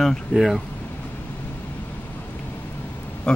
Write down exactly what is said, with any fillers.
Yeah.